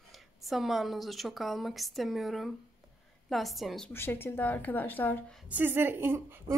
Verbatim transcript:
Zamanınızı çok almak istemiyorum. Lastiğimiz bu şekilde arkadaşlar. Sizlere in